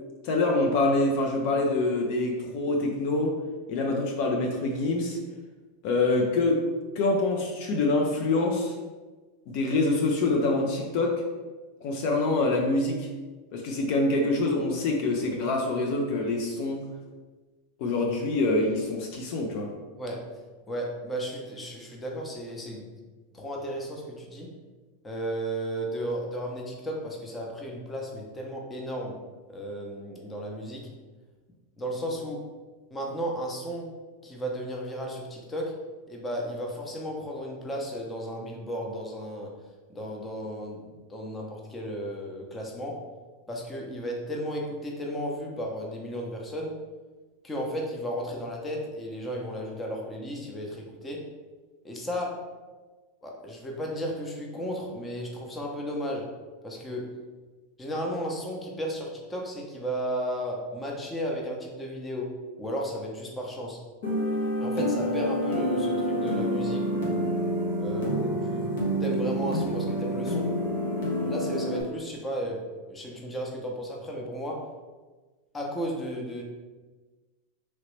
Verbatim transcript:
Tout à l'heure, on parlait, enfin, je parlais de, d'électro, techno, et là maintenant tu parles de Maître Gims. Euh, que, qu'en penses-tu de l'influence des réseaux sociaux, notamment TikTok, concernant euh, la musique? Parce que c'est quand même quelque chose, on sait que c'est grâce aux réseaux que les sons, aujourd'hui, euh, ils sont ce qu'ils sont, tu vois. Ouais, ouais, bah, je suis, je, je suis d'accord, c'est, c'est trop intéressant ce que tu dis, euh, de, de ramener TikTok parce que ça a pris une place mais tellement énorme euh, dans la musique, dans le sens où maintenant un son qui va devenir viral sur TikTok, et bah, il va forcément prendre une place dans un billboard, dans un, dans, dans, dans n'importe quel euh, classement, parce qu'il va être tellement écouté, tellement vu par euh, des millions de personnes que en fait il va rentrer dans la tête et les gens ils vont l'ajouter à leur playlist, il va être écouté. Et ça, bah, je vais pas te dire que je suis contre, mais je trouve ça un peu dommage. Parce que généralement un son qui perce sur TikTok, c'est qu'il va matcher avec un type de vidéo. Ou alors ça va être juste par chance. Et en fait ça perd un peu le- ce truc de la musique. Euh, où tu t'aimes vraiment un son parce que t'aimes le son. Là ça, ça va être plus, je sais pas, euh, je sais que tu me diras ce que tu en penses après, mais pour moi, à cause de, de